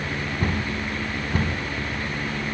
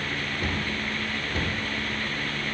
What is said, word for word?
(no speech)